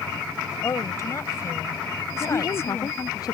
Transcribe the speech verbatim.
Oh, do not fear. Besides,